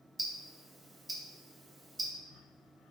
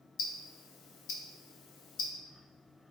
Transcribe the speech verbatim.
(no speech)